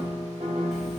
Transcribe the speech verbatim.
(no speech)